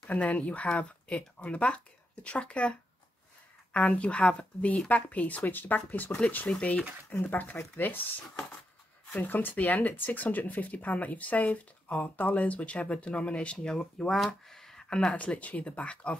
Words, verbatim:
And then you have it on the back, the tracker, and you have the back piece, which the back piece would literally be in the back like this. When you come to the end, it's six hundred and fifty pounds that you've saved, or dollars, whichever denomination you, you are, and that is literally the back of